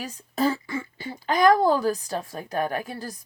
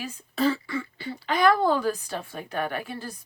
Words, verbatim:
I have all this stuff like that. I can just